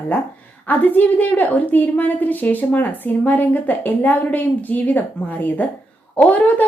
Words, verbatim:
അല്ല. അതിജീവിതയുടെ ഒരു തീരുമാനത്തിന് ശേഷമാണ് സിനിമാ രംഗത്ത് എല്ലാവരുടെയും ജീവിതം മാറിയത്. ഓരോ